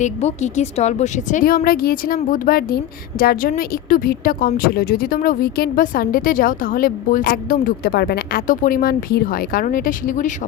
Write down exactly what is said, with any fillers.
দেখবো কি কি স্টল বসেছে। যদিও আমরা গিয়েছিলাম বুধবার দিন, যার জন্য একটু ভিড়টা কম ছিল। যদি তোমরা উইকেন্ড বা সানডেতে যাও তাহলে বল একদম ঢুকতে পারবে না, এত পরিমাণ ভিড় হয়, কারণ এটা শিলিগুড়ি